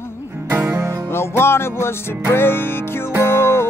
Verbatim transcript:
All I wanted was to break you.